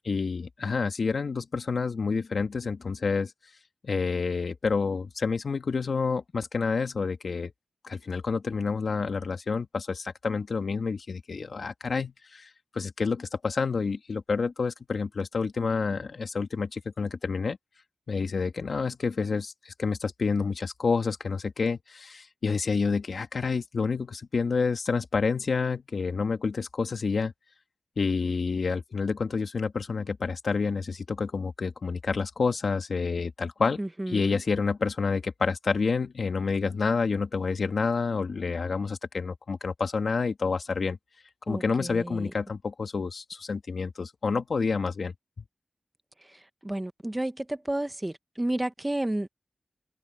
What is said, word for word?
Y ajá, sí, eran dos personas muy diferentes, entonces, eh, pero se me hizo muy curioso más que nada eso, de que al final cuando terminamos la la relación pasó exactamente lo mismo y dije de que yo: "Ah, caray, pues, ¿qué es lo que está pasando?". Y y lo peor de todo es que, por ejemplo, esta última esta última chica con la que terminé, me dice de que: "No, es que, pues, es es que me estás pidiendo muchas cosas, que no sé qué". Y yo decía yo de que: "Ah, caray, lo único que estoy pidiendo es transparencia, que no me ocultes cosas y ya". Y al final de cuentas, yo soy una persona que para estar bien necesito que como que comunicar las cosas, eh, tal cual. Y ella Ujú. sí era una persona de que para estar bien, eh, no me digas nada, yo no te voy a decir nada, o le hagamos hasta que no, como que no pasó nada y todo va a estar bien. Como que no me sabía Okey. comunicar tampoco sus, sus sentimientos, o no podía más bien. Bueno, yo ahí, ¿qué te puedo decir? Mira que, mm,